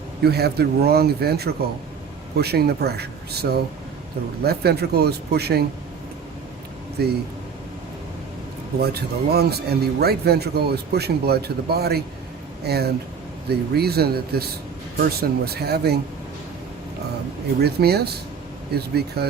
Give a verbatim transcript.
you have the wrong ventricle pushing the pressure. So the left ventricle is pushing the blood to the lungs, and the right ventricle is pushing blood to the body. And the reason that this person was having um, arrhythmias is because